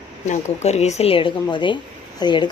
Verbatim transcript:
நான் cooker whistle எடுக்கும் போதே அது எடுக்க